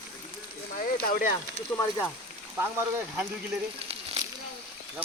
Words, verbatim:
दावड्या तू तू मार जा पांग मारू घाण देऊ गेले रे